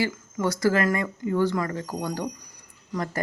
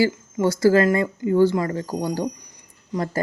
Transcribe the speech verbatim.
ವಸ್ತುಗಳನ್ನೇ use ಮಾಡಬೇಕು ಒಂದು. ಮತ್ತು